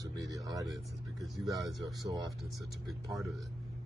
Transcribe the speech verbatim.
social media audience is because you guys are so often such a big part of it.